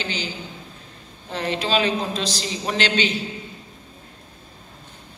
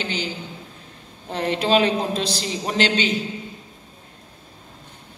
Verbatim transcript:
ni itu kalau untuk si onebi